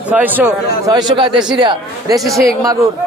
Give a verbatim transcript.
ছয়শো ছয়শো টাকা দেশিরা দেশি শিং মাগুর।